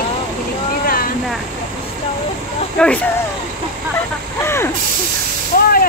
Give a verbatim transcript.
Binibira. Na. Hoy!